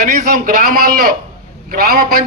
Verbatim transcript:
కనీసం గ్రామాల్లో గ్రామ పంచాయతీ